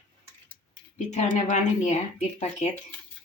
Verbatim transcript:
Bir tane vanilya, bir paket.